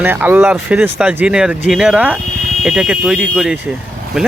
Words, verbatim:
মানে আল্লাহর ফেরেশতা জিনের জিনেরা এটাকে তৈরি করেছে।